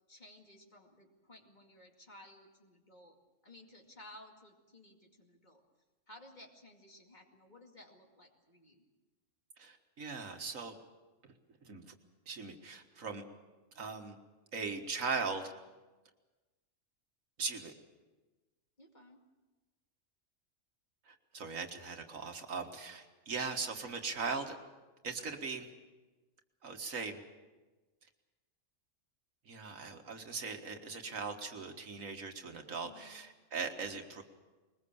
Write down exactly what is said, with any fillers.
changes from the point when you're a child to an adult. I mean, to a child, to a teenager, to an adult. How does that transition happen, or what does that look like for you? Yeah, so mm, f excuse me, from, um, a child excuse me, You're fine. sorry, I just had a cough, um, yeah, so from a child, it's gonna be, I would say, yeah, I I was gonna say a as a child to a teenager to an adult, a as it pro